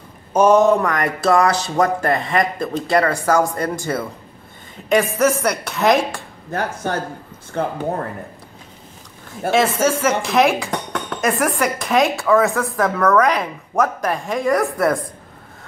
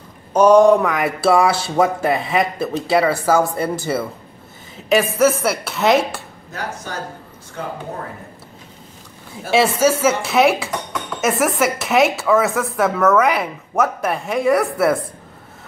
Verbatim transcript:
Oh my gosh, what the heck did we get ourselves into? Is this a cake? That side's got more in it. That is this like a cake? Is this a cake or is this the meringue? What the hey is this?